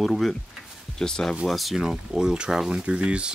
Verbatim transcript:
a little bit just to have less, you know, oil traveling through these.